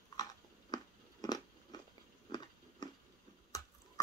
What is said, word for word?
(no speech)